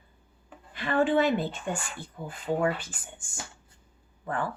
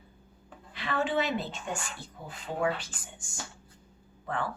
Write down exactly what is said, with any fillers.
How do I make this equal four pieces? Well,